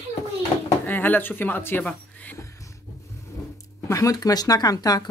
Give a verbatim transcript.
حلوين. هلا تشوفي ما اطيبها. محمود كمشناك عم تاكل.